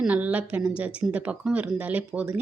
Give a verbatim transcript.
நல்லா பிணைஞ்சாச்சு. இந்த பக்கம் இருந்தாலே போதுங்க.